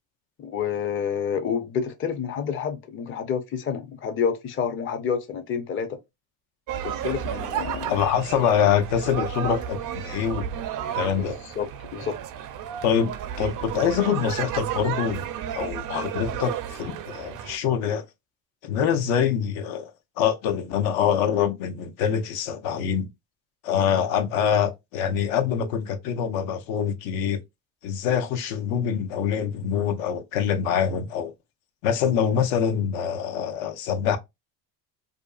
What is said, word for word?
و وبتختلف من حد لحد، ممكن حد يقعد فيه سنة، ممكن حد يقعد فيه شهر، ممكن حد يقعد سنتين تلاتة، بتختلف من على حسب هكتسب الخبرة في قد إيه والكلام ده. بالظبط بالظبط. طيب طيب كنت عايز آخد نصيحتك برضه أو خبرتك في ال- في الشغل يعني، إن أنا إزاي أقدر إن أنا أقرب من منتاليتي السباحين، آه، أبقى يعني قبل ما أكون كابتنهم أبقى أخوهم الكبير، إزاي أخش قلوب أولياء الأمور أو أتكلم معاهم، أو مثلا لو مثلا آه، سباح